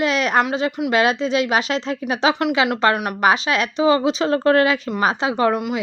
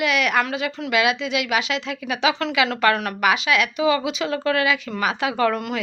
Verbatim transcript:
আমরা যখন বেড়াতে যাই বাসায় থাকি না তখন কেন পারো না? বাসা এত অগোছালো করে রাখি মাথা গরম হয়ে